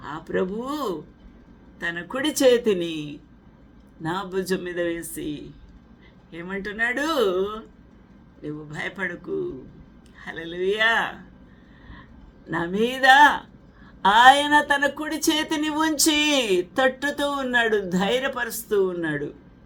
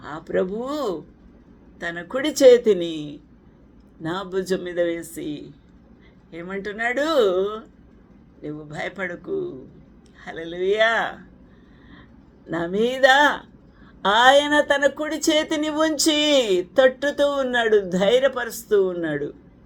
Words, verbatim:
ఆ ప్రభువు తన కుడి చేతిని నా భుజం మీద వేసి ఏమంటున్నాడు? నువ్వు భయపడకు, హల్లెలూయా, నా మీద ఆయన తన కుడి చేతిని ఉంచి తట్టుతూ ఉన్నాడు, ధైర్యపరుస్తూ ఉన్నాడు.